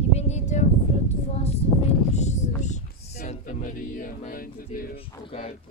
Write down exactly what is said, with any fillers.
e bendito é o fruto do vosso ventre, Jesus. Santa Maria, Mãe de Deus, rogai por